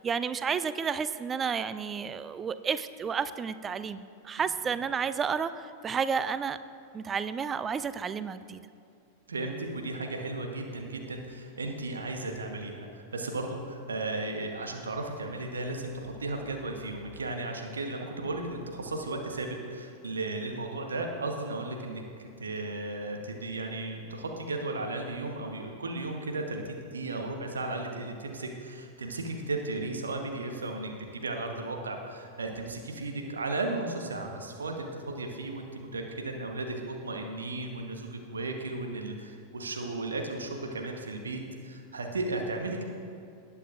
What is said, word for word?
يعني مش عايزة كده أحس إن أنا يعني وقفت وقفت من التعليم، حاسة إن أنا عايزة أقرا في حاجة أنا متعلماها أو عايزة أتعلمها جديدة. فهمتِك، ودي حاجة حلوة جدًا، جدًا أنتِ عايزة تعمليها، بس برضه آآ عشان تعرفي تعملي ده لازم تحطّيها في جدول في يومِك، يعني عشان كده لمّا كنت باقول لِك إنِّك تخصّصي وقت ثابت ل للموضوع ده، قصدي إني أقول لِك إنِّك ت تدي يعني تحطّي جدول على الأقل يوم أو ي كل يوم كده تلاتين دقيقة أو ربع ساعة على الأقل ت تمسك تمسكي كتاب تقريه سواء بي دي إف أو إنِّك بتجيبيه على أرض الواقع، آآ تمسكيه في إيدِك على الأقل نُص ساعة بس، في وقت أنتِ فاضية فيه وأنتِ متأكدة إن أولادِك مطمئنين وإن زوجِك واكل وإن ال والش والأكل والشرب كمان في البيت، هت هتعملي